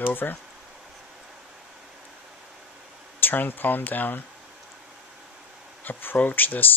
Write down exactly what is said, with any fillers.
over, turn the palm down, approach this